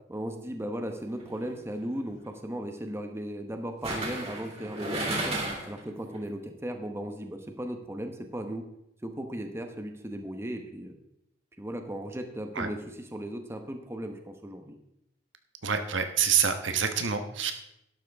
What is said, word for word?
On se dit, bah voilà, c'est notre problème, c'est à nous, donc forcément on va essayer de le régler d'abord par nous-mêmes avant de faire le locataire. Alors que quand on est locataire, bon bah on se dit, bah c'est pas notre problème, c'est pas à nous, c'est au propriétaire, celui de se débrouiller, et puis, euh, puis voilà, quoi, on rejette un peu le souci sur les autres, c'est un peu le problème, je pense, aujourd'hui. Ouais, ouais, c'est ça, exactement.